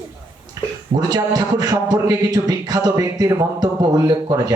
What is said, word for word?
গুরুচাঁদ ঠাকুর সম্পর্কে কিছু বিখ্যাত ব্যক্তির মন্তব্য উল্লেখ করা যায়।